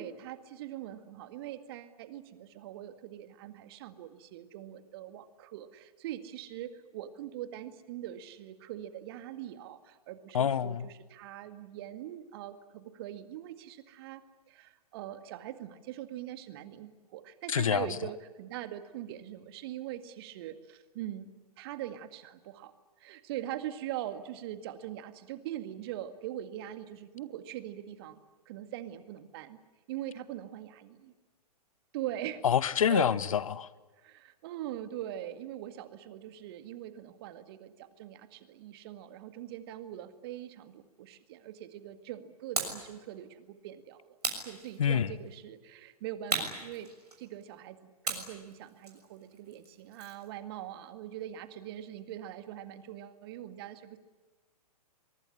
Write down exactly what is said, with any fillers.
对，他其实中文很好，因为在疫情的时候，我有特地给他安排上过一些中文的网课，所以其实我更多担心的是课业的压力哦，而不是说就哦，是他语言呃可不可以，因为其实他。呃，小孩子嘛，接受度应该是蛮灵活，但是是这还有一个样子的。很大的痛点是什么？是因为其实，嗯，他的牙齿很不好，所以他是需要就是矫正牙齿，就面临着给我一个压力，就是如果确定一个地方可能三年不能搬，因为他不能换牙医。对，哦，是这个样子的啊。嗯，对，因为我小的时候就是因为可能换了这个矫正牙齿的医生哦，然后中间耽误了非常多时间，而且这个整个的医生策略全部变掉了。所以自己知道这个嗯。是没有办法，因为这个小孩子可能会影响他以后的这个脸型啊、外貌啊，我就觉得牙齿这件事情对他来说还蛮重要的，因为我们家的是个